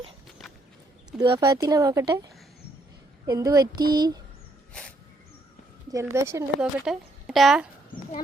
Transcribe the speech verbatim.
ദുആ ഫാത്തിന നോക്കട്ടെ, എന്ത് പറ്റി? ജലദോഷം ഉണ്ട്, നോക്കട്ടെ.